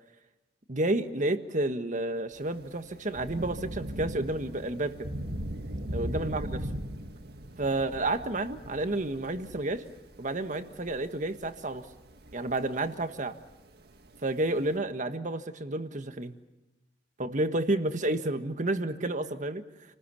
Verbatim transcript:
جاي لقيت ال- الشباب بتوع السكشن قاعدين بابا السكشن في كراسي قدام الب- الباب كده، قدام المعهد نفسه. فقعدت معاهم على ان المعيد لسه ما جاش، وبعدين المعيد فجاه لقيته جاي الساعه تسعة ونص، يعني بعد الميعاد بتاعه بساعه. فجاي يقول لنا اللي قاعدين بابا السكشن دول ما انتوش داخلين. طب ليه؟ طيب ما فيش اي سبب، ما كناش بنتكلم اصلا، فاهمني؟